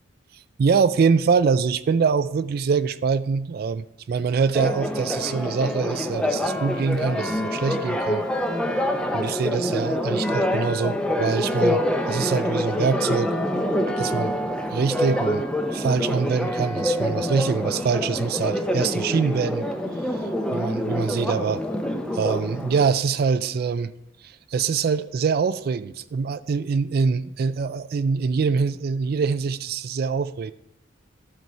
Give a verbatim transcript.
Ja, auf jeden Fall. Also ich bin da auch wirklich sehr gespalten. Ähm, ich meine, man hört ja oft, dass es so eine Sache ist, äh, dass es gut gehen kann, dass es auch schlecht gehen kann. Und ich sehe das ja eigentlich auch genauso, weil ich meine, es ist halt wie so ein Werkzeug, das man richtig und falsch anwenden kann. Also ich meine, was richtig und was falsch ist, muss halt erst entschieden werden, wie man, wie man sieht. Aber ähm, ja, es ist halt, ähm, es ist halt sehr aufregend. Im- In, in, in, in, in, jedem, Hin- in jeder Hinsicht ist es sehr aufregend.